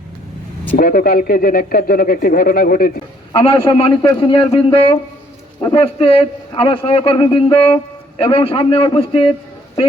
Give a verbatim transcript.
গতকালকে যে ন্যাক্কারজনক একটি ঘটনা ঘটেছে, আমার সম্মানিত সিনিয়র বৃন্দ উপস্থিত, আমার সহকর্মী বৃন্দ এবং সামনে উপস্থিত